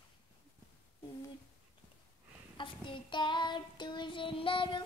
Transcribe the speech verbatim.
After that, there was another